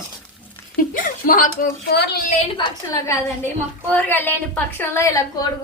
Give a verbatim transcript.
మాకు కూరలు లేని పక్షంలో కాదండి, మాకు కూరగా లేని పక్షంలో ఇలా కోడి